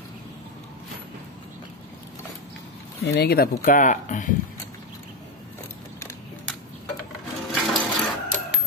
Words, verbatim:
Ini kita buka.